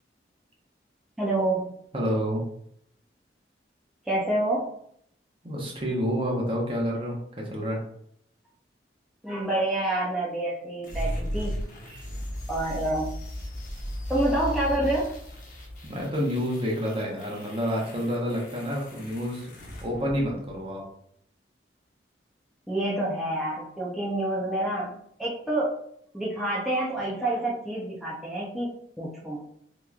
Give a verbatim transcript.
Hello. Hello. कैसे हो? बस ठीक हूँ। आप बताओ क्या कर रहे हो, क्या चल रहा है? बढ़िया यार, मैं भी ऐसे ही बैठी थी। और अ, तुम बताओ क्या कर रहे हो? मैं तो न्यूज़ देख रहा था यार। मतलब आजकल तो ऐसा लगता है ना, न्यूज़ ओपन ही मत करो आप। ये तो है यार, क्योंकि न्यूज में ना एक तो दिखाते हैं तो ऐसा ऐसा चीज दिखाते हैं कि पूछो मत।